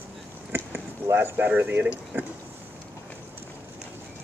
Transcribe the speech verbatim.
Last batter of the inning.